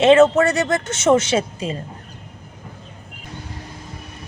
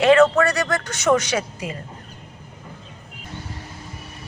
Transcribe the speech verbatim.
এর ওপরে দেবো একটু সর্ষের তেল।